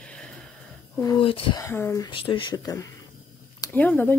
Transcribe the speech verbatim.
Вот, что еще там? Я вам давно